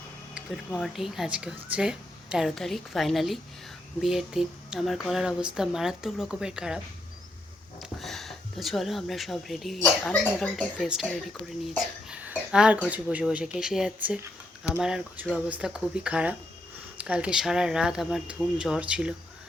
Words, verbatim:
Good morning. আজকে হচ্ছে তেরো তারিখ, ফাইনালি বিয়ের দিন। আমার গলার অবস্থা মারাত্মক রকমের খারাপ। তো চলো আমরা সব রেডি, আমি মোটামুটি ফেসটা রেডি করে নিয়েছি। আর ঘচু বসে বসে কেসে যাচ্ছে। আমার আর ঘচুর অবস্থা খুবই খারাপ। কালকে সারা রাত আমার ধুম জ্বর ছিল,